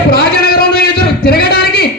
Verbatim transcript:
రాజనగరంలో ఎదురు తిరగడానికి